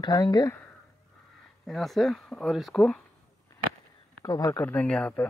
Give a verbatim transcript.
उठाएंगे यहाँ से और इसको कवर कर देंगे यहाँ पे।